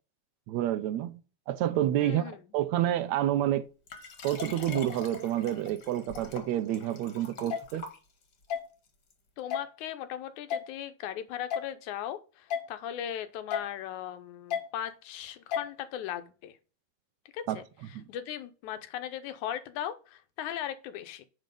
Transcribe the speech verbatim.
ঘোরার জন্য। আচ্ছা, তো হুম দীঘা হুম। ওখানে আনুমানিক কতটুকু দূর হবে তোমাদের এই কলকাতা থেকে দীঘা পর্যন্ত পৌঁছতে? তোমাকে মোটামুটি যদি গাড়ি ভাড়া করে যাও তাহলে তোমার উম, পাঁচ ঘন্টা তো লাগবে। ঠিক আছে। আচ্ছা। যদি মাঝখানে যদি হল্ট দাও তাহলে আরেকটু বেশি।